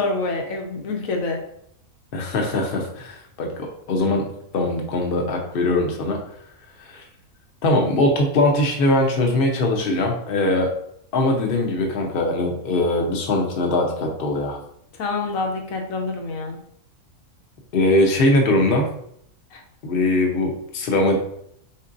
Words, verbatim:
Var bu ülkede. Bak o zaman tamam, bu konuda hak veriyorum sana. Tamam, o toplantı işini ben çözmeye çalışacağım. Ee, ama dediğim gibi kanka, hani e, bir sonrakine daha dikkatli ol ya. Tamam, daha dikkatli olurum ya. Ee, şey ne durumda? Ee, bu sırama